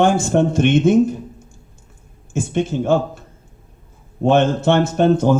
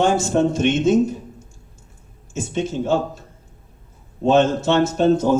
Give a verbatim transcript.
Time spent reading is picking up, while time spent on